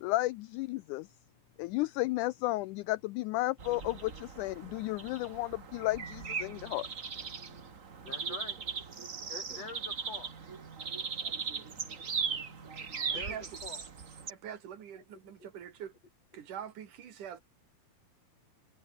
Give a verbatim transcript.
like Jesus. And you sing that song, you got to be mindful of what you're saying. Do you really want to be like Jesus in your heart? That's right. There is a call. There is a call. And Pastor, let me let me jump in here too, because John P. Keese has